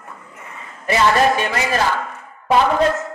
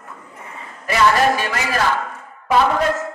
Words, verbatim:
Rather, Demaindra, Pamugal